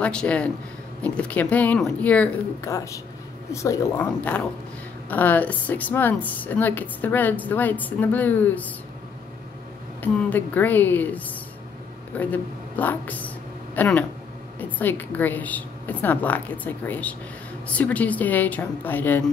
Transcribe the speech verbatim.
election, length of campaign, one year. Oh gosh, this is like a long battle. Uh, six months, and look, it's the reds, the whites, and the blues, and the grays, or the blacks? I don't know. It's like grayish. It's not black, it's like grayish. Super Tuesday, Trump, Biden.